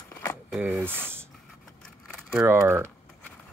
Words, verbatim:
is there are